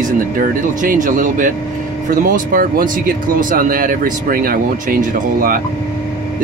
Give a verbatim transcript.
in the dirt. It'll change a little bit. For the most part, once you get close on that every spring, I won't change it a whole lot.